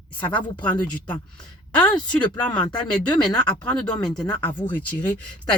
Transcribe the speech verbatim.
ça va vous prendre du temps. Un, sur le plan mental, mais deux, maintenant, apprendre donc maintenant à vous retirer.